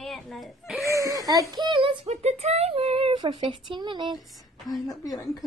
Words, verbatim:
Okay, let's put the timer for fifteen minutes. Ay, not bien.